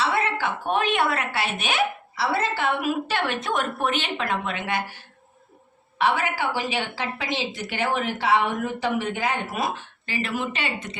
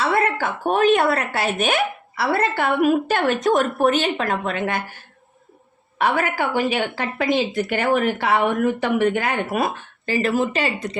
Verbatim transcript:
அவரைக்காய், கோழி அவரைக்காய். இது அவரைக்காய் முட்டை வச்சு ஒரு பொரியல் பண்ண போகிறேங்க. அவரைக்காய் கொஞ்சம் கட் பண்ணி எடுத்துக்கிறேன். ஒரு கா ஒரு நூற்றம்பது கிராம் இருக்கும். ரெண்டு முட்டை எடுத்துக்கிறேன்.